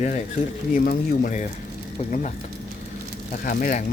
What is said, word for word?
นี่อะไรซื้อที่นี่มันต้องหิ้วมาเลยฝึกน้ำหนักราคาไม่แรง